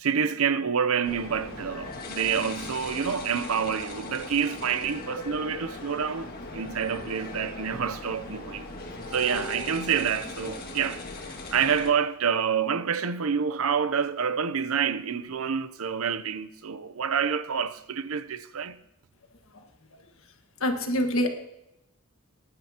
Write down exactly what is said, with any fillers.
Cities can overwhelm you, but uh, they also, you know, empower you. The key is finding personal way to slow down inside a place that never stop moving. So yeah, I can say that. So yeah, I have got uh, one question for you. How does urban design influence uh, well-being? So what are your thoughts? Could you please describe? Absolutely.